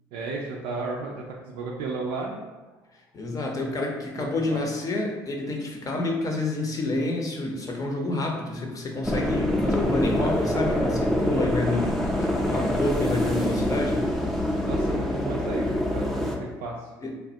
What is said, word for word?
É, já tá, já tá com os papelão lá. Exato. Aí o cara que acabou de nascer, ele tem que ficar meio que às vezes em silêncio, só que é um jogo rápido, você, você consegue fazer um running walk, sabe? Você pula, vai a pouco, vai na velocidade. Nossa, não consegue, é fácil.